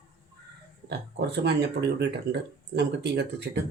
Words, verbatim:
കുറച്ച് മഞ്ഞൾപ്പൊടി കൂടി ഇട്ടിട്ടുണ്ട്. നമുക്ക് തീ കത്തിച്ചിട്ട്